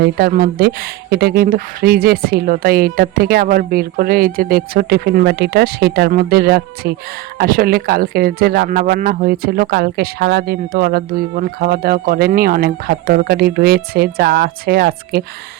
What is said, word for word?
এটার মধ্যে এটা কিন্তু ফ্রিজে ছিল, তাই এইটার থেকে আবার বের করে এই যে দেখছো টিফিন বাটিটা সেটার মধ্যে রাখছি। আসলে কালকে যে রান্না বান্না হয়েছিল কালকে সারাদিন তো ওরা দুই বোন খাওয়া দাওয়া করেনি, অনেক ভাত তরকারি রয়েছে, যা আছে আজকে